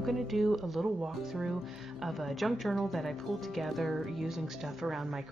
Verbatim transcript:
I'm going to do a little walkthrough of a junk journal that I pulled together using stuff around my